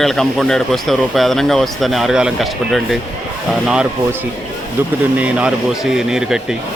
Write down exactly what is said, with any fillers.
కమ్ముకుండా ఇక్కడికి వస్తే రూపాయి అదనంగా వస్తుందని ఆరుగాలం కష్టపడి నారు పోసి దుక్కు దున్ని నారు పోసి నీరు కట్టి